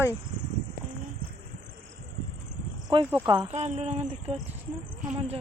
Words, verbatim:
কই পোকা? কালো রঙের দেখতে পাচ্ছিস না? আমার